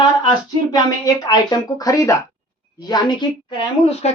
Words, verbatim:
अस्सी रुपया में एक आइटम को खरीदा, यानी कि क्रैमुल उसका